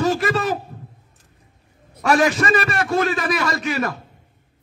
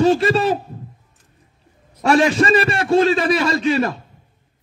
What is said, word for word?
ತೂಕಿಬು election ಬೇಕು ಉಳಿದನೆ ಹಲ್ಕಿನ